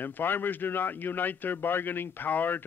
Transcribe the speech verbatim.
and farmers do not unite their bargaining power to